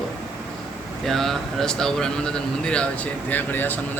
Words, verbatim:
ત્યાં રસ્તા ઉપર હનુમાન દાદાનું મંદિર આવે છે, ત્યાં આગળ આસન